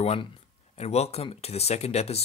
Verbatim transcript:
Everyone, and welcome to the second episode